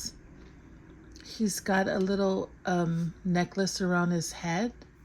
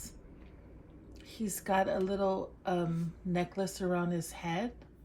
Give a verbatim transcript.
He's got a little um, necklace around his head.